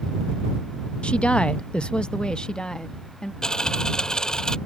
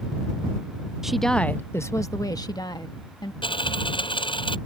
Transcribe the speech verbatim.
She died. This was the way she died. And